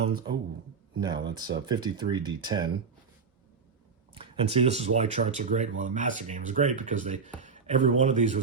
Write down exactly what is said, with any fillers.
Oh, no, that's uh, fifty-three D ten. And see, this is why charts are great. Well, the master game is great because they every one of these was